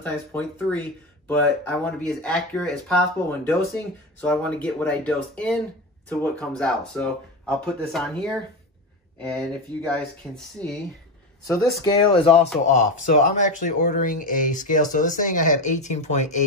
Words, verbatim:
times zero point three, but I want to be as accurate as possible when dosing. So I want to get what I dose in to what comes out. So I'll put this on here, and if you guys can see, so this scale is also off. So I'm actually ordering a scale. So this thing I have eighteen point eight.